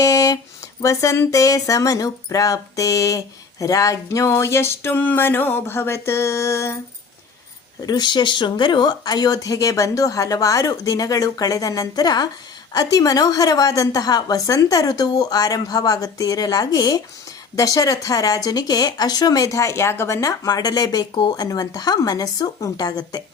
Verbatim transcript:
ವಸಂತೆ ಸಮನುಪ್ರಾಪ್ತೆ ರಾಜ್ಞೋ ಯಷ್ಟುಂ ಮನೋಭವತ್. ಋಷ್ಯಶೃಂಗರು ಅಯೋಧ್ಯೆಗೆ ಬಂದು ಹಲವಾರು ದಿನಗಳು ಕಳೆದ ನಂತರ ಅತಿ ಮನೋಹರವಾದಂತಹ ವಸಂತ ಋತುವು ಆರಂಭವಾಗುತ್ತಿರಲಾಗಿ ದಶರಥ ರಾಜನಿಗೆ ಅಶ್ವಮೇಧ ಯಾಗವನ್ನು ಮಾಡಲೇಬೇಕು ಅನ್ನುವಂತಹ ಮನಸ್ಸು ಉಂಟಾಗುತ್ತೆ.